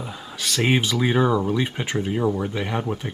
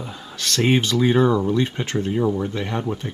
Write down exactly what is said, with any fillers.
saves leader or relief pitcher of the year award, they had what they